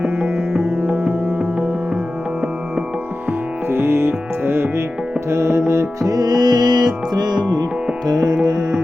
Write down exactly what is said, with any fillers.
तीर्थ विठ्ठल क्षेत्र विठ्ठल